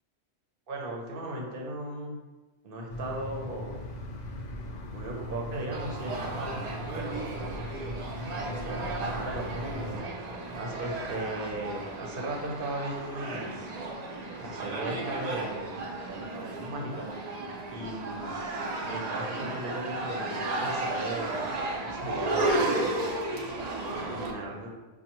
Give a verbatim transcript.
Bueno, últimamente no, no he estado muy ocupado que digamos, sí he estado, pero ¿cómo se llama? Hace, este, hace rato estaba viendo una- la serie esta de, de los Padrinos Mágicos y estaba recomendando mucho la saga de Harry Potter. No sé si tú la has visto, generalmente.